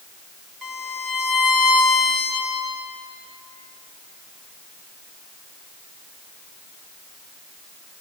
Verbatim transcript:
(no speech)